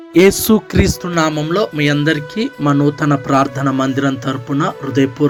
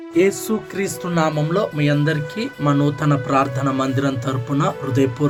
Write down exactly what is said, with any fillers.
యేసు క్రీస్తు నామంలో మీ అందరికీ మా నూతన ప్రార్థన మందిరం తరపున హృదయపూర్వక